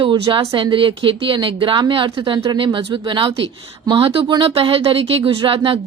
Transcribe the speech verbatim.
ઉર્જા, સેન્દ્રિય ખેતી અને ગ્રામ્ય અર્થતંત્રને મજબૂત બનાવતી મહત્વપૂર્ણ પહેલ તરીકે ગુજરાતના